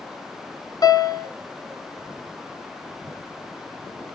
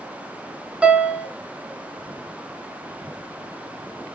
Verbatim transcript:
(no speech)